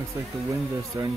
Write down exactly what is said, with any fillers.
Looks like the winds are starting